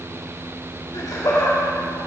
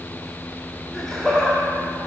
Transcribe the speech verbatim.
(no speech)